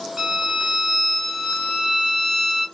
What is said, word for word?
(no speech)